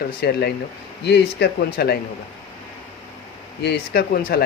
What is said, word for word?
tertiary line हो, ये इसका कौन सा लाइन होगा, ये इसका कौन सा लाइन